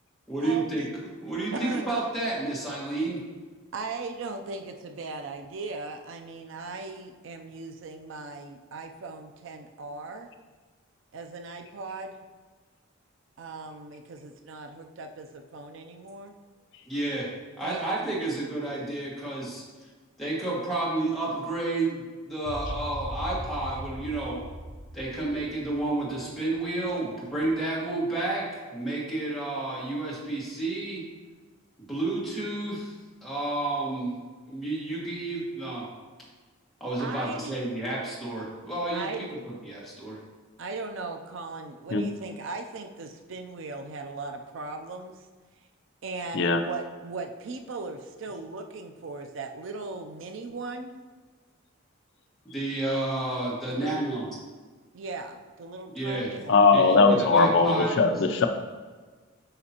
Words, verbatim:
What do you think? What do you think about that, Miss Eileen? I don't think it's a bad idea. I mean, I am using my iPhone ten R as an iPod um, because it's not hooked up as a phone anymore. Yeah, I, I think it's a good idea because they could probably upgrade the uh, iPod when, you know, they could make it the one with the spin wheel, bring that one back, make it uh, U S B C, Bluetooth, um, you, you can, you, no, I was about I, to say the App Store. Well, you, I, you can put the App Store. I don't know, Colin, what do you think? I think the spin wheel had a lot of problems. And yeah. what, what people are still looking for is that little mini one. The, uh, the Nano. Yeah, the little. Yeah. Oh, that was horrible. The shot. The shot.